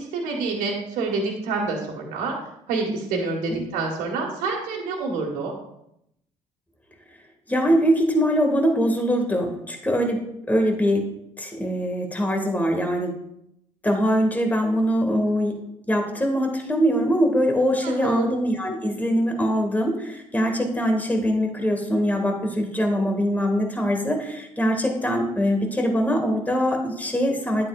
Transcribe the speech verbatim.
İstemediğini söyledikten de sonra, "Hayır, istemiyorum." dedikten sonra sence ne olurdu? Yani, büyük ihtimalle o bana bozulurdu. Çünkü öyle öyle bir t eee, tarzı var. Yani, daha önce ben bunu, uuu, yaptığımı hatırlamıyorum ama, böyle, o Hı şeyi hı. aldım, yani, izlenimi aldım. Gerçekten, hani, şey, "Beni mi kırıyorsun, ya bak üzüleceğim ama." bilmem ne tarzı. Gerçekten, eee, bir kere bana orada ilk şeye saygı